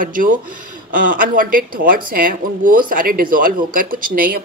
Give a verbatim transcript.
जो unwanted thoughts हैं उन वो सारे डिसॉल्व होकर कुछ नई